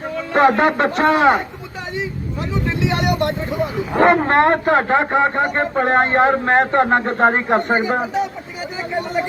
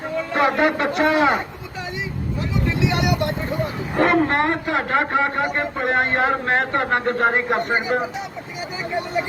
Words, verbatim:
ਤੁਹਾਡਾ ਬੱਚਾ ਸਾਨੂੰ ਦਿੱਲੀ ਵਾਲਿਓ ਬਾਰਡਰ ਖਵਾ ਦਿਓ। ਉਹ ਮੈਂ ਤੁਹਾਡਾ ਖਾ ਖਾ ਕੇ ਪੜਿਆ ਯਾਰ, ਮੈਂ ਤੁਹਾਡੇ ਨਾਲ ਗੱਦਾਰੀ ਕਰ ਸਕਦਾ?